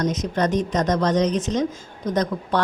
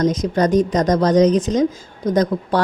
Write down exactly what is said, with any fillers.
মানে সে প্রাদীপ দাদা বাজারে গেছিলেন, তো দেখো পা